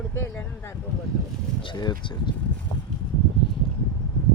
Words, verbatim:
சரி சரி